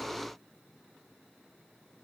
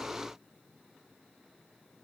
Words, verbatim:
(no speech)